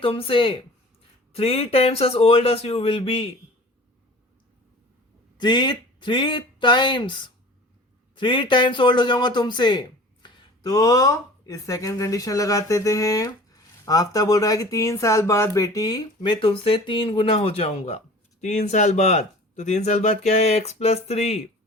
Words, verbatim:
तुमसे, three times as old as you will be. Three, three times, three times old हो जाऊंगा तुमसे. तो इस सेकंड कंडीशन लगाते हैं. आफ्ताब बोल रहा है कि तीन साल बाद बेटी मैं तुमसे तीन गुना हो जाऊंगा. तीन साल बाद, तो तीन साल बाद क्या है? X plus three.